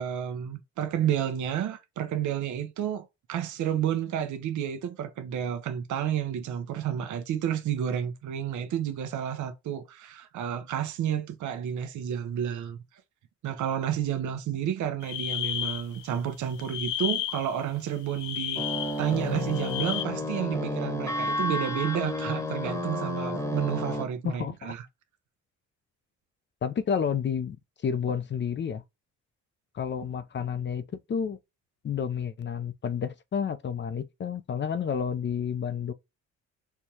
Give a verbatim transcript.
mmm, perkedelnya perkedelnya itu khas Cirebon, Kak. Jadi dia itu perkedel kentang yang dicampur sama aci terus digoreng kering. Nah, itu juga salah satu, eee, khasnya tuh, Kak, di nasi jamblang. Nah, kalau nasi jamblang sendiri karena dia memang campur-campur gitu, kalau orang Cirebon ditanya nasi jamblang, pasti yang di pikiran mereka itu beda-beda, Kak, tergantung sama menu favorit mereka. Tapi kalau di Cirebon sendiri ya, kalau makanannya itu tuh dominan pedas kah atau manis kah? Soalnya kan kalau di Bandung